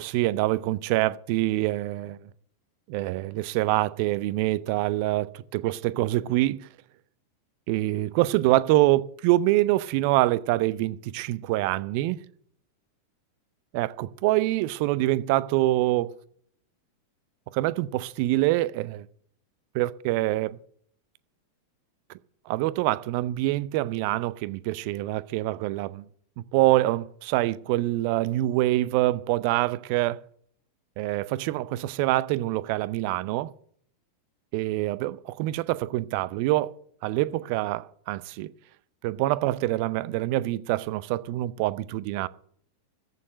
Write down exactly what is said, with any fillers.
Sì, andavo ai concerti, ehm, ehm, le serate heavy metal, tutte queste cose qui. E questo è durato più o meno fino all'età dei venticinque anni. Ecco, poi sono diventato ho cambiato un po' stile, ehm, perché c avevo trovato un ambiente a Milano che mi piaceva, che era quella un po', ehm, sai, quel new wave un po' dark. Ehm, facevano questa serata in un locale a Milano e abbiamo ho cominciato a frequentarlo. Io all'epoca, anzi per buona parte della mia della mia vita sono stato uno un po' abitudina